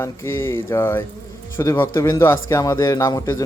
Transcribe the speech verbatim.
কি জয়। শুধু ভক্তবৃন্দ, আজকে আমাদের নাম হতে